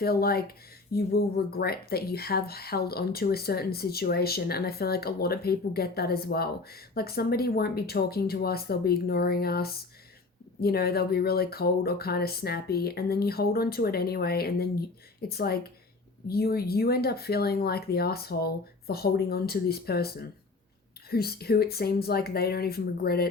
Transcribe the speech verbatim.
feel like you will regret that you have held onto a certain situation. And I feel like a lot of people get that as well. Like somebody won't be talking to us, they'll be ignoring us, you know, they'll be really cold or kind of snappy, and then you hold on to it anyway, and then you, it's like you you end up feeling like the asshole for holding on to this person who's, who it seems like they don't even regret it.